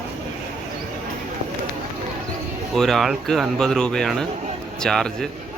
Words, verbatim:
ഒരാൾക്ക് അൻപത് രൂപയാണ് ചാർജ്.